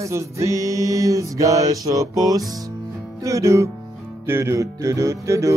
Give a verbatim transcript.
Tas dzīves gaišo pus, tu du, tu du, tu du, tu du.